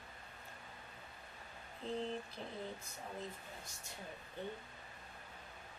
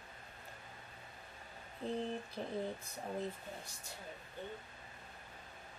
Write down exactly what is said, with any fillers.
It creates a wave crest. Okay.